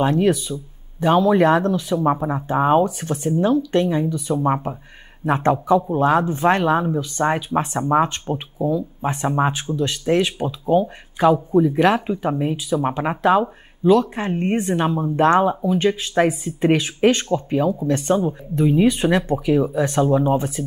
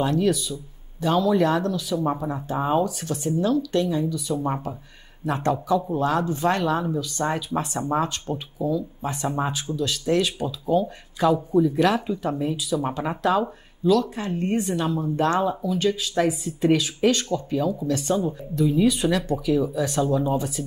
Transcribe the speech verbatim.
Falar nisso, dá uma olhada no seu mapa natal. Se você não tem ainda o seu mapa natal calculado, vai lá no meu site marcia matos ponto com, marcia matos com dois t's ponto com, calcule gratuitamente o seu mapa natal, localize na mandala onde é que está esse trecho escorpião, começando do início, né? Porque essa lua nova se